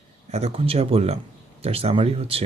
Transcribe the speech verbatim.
এতক্ষণ যা বললাম তার সামারি হচ্ছে